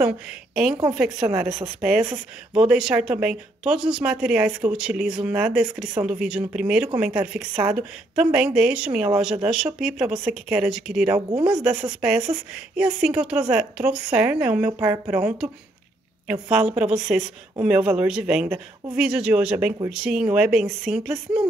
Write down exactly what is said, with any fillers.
preocupação em confeccionar essas peças. Vou deixar também todos os materiais que eu utilizo na descrição do vídeo, no primeiro comentário fixado. Também deixo minha loja da Shopee para você que quer adquirir algumas dessas peças. E assim que eu trouxer, trouxer né, o meu par pronto, eu falo para vocês o meu valor de venda. O vídeo de hoje é bem curtinho, é bem simples. No